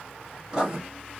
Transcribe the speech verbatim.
Amen.